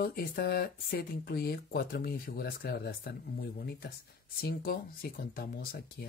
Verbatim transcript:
Esta set incluye cuatro minifiguras que la verdad están muy bonitas. Cinco si contamos aquí